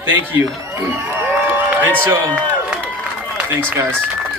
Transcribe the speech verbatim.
Thank you. And so, thanks guys.